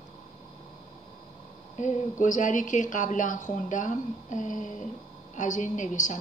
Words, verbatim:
گذری که قبلا خوندم از این نویسنده